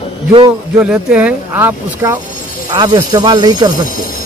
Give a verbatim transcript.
जो जो लेते हैं आप उसका आप इस्तेमाल नहीं कर सकते।